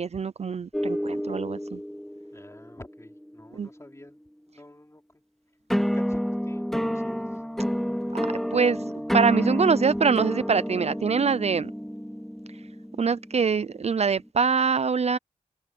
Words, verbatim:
haciendo como un reencuentro o algo así. Ah, ok. No, no sabía. No, no, no. ¿Qué canciones tienen conocidas? Pues para mí son conocidas, pero no sé si para ti. Mira, tienen las de... Unas que... La de Paula...